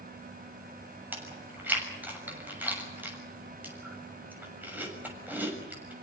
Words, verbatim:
(no speech)